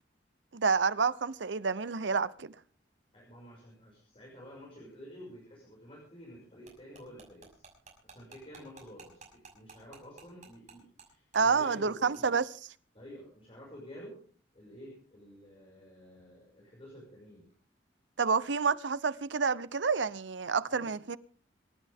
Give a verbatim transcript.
ده أربعة وخمسة ايه ده؟ مين اللي هيلعب كده؟ ما هم عشان عشان ساعتها بقى الماتش بيتلغي وبيتحسب اوتوماتيكلي ان الفريق التاني هو اللي فايز، عشان كده كده الماتش خلاص مش هيعرفوا اصلا ي... ي... اه، دول يجاروا خمسة ال... بس. ايوه مش هيعرفوا يجاروا الايه ال ال حداشر التانيين. طب هو في ماتش حصل فيه كده قبل كده؟ يعني اكتر من اه اتنين؟